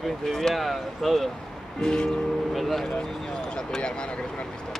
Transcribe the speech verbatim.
Coincidía todo. ¿Verdad? O sea, tú y hermano, que eres un artista.